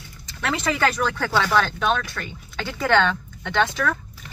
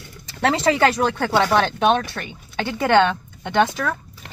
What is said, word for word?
let me show you guys really quick what I bought at Dollar Tree. I did get a, a duster.